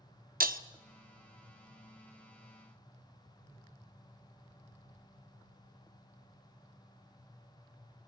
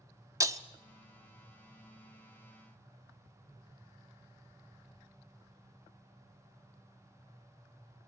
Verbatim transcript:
(no speech)